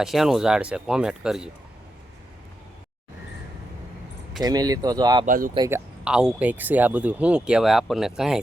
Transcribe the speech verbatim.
શેનું ઝાડ છે કોમેન્ટ કરજો ફેમિલી. તો જો આ બાજુ કંઈક આવું કંઈક છે, આ બધું શું કહેવાય આપણને કાંઈ